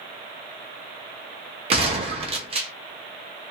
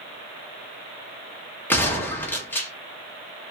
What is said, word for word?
(no speech)